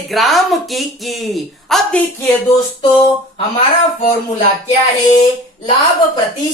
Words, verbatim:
ग्राम की की। अब देखिए दोस्तों, हमारा फॉर्मूला क्या है, लाभ प्रति